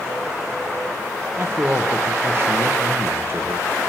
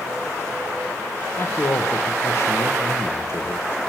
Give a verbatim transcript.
After all, the compassion not meaning to her.